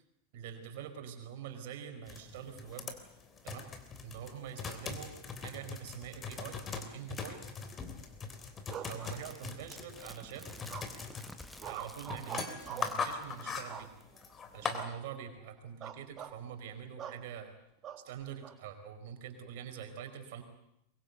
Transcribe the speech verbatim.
للديفلوبرز اللي هم اللي زي اللي هيشتغلوا في الويب، تمام، ان هم يستخدموا حاجه احنا اسمها اي بي اي اند بوينت او حاجه مباشر علشان على طول نعمل الابلكيشن ونشتغل بيه، عشان الموضوع بيبقى كومبليكيتد. فهم بيعملوا حاجه ستاندرد او ممكن تقول يعني زي تايتل فانكشن